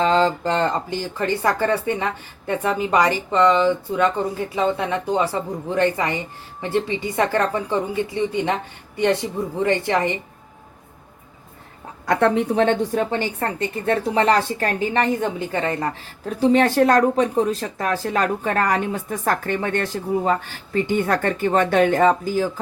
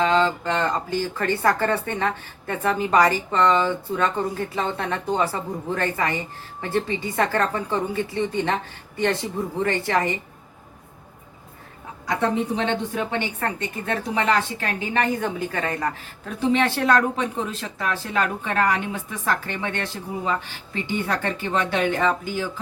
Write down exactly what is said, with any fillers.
आपली खडी साखर असते ना त्याचा मी बारीक चुरा करून घेतला होता ना, तो असा भुरभुरायचा आहे. म्हणजे पिठी साखर आपण करून घेतली होती ना ती अशी भुरभुरायची आहे. आता मी तुम्हाला दुसरं पण एक सांगते की जर तुम्हाला अशी कँडी नाही जमली करायला तर तुम्ही असे लाडू पण करू शकता. असे लाडू करा आणि मस्त साखरेमध्ये असे गुळवा, पिठी साखर किंवा दळ आपली